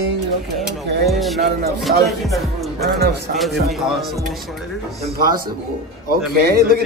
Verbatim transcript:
Okay, okay. Not enough sauce. Not enough sauce. Impossible sliders. Impossible? Okay, look at